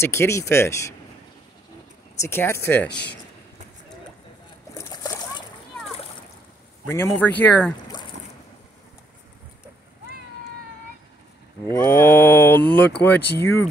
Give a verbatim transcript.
It's a kitty fish. It's a catfish. Bring him over here. Whoa, look what you